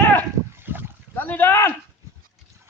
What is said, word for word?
Dali, Dan!